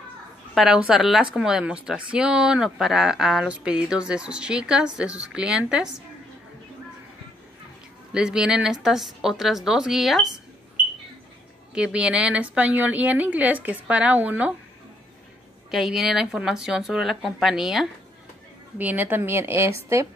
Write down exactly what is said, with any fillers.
para usarlas como demostración o para a los pedidos de sus chicas, de sus clientes. Les vienen estas otras dos guías que vienen en español y en inglés, que es para uno, que ahí viene la información sobre la compañía. Viene también este